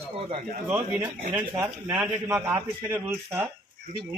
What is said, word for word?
వినండి sir, mandatory మాకు office rules sir. ఇది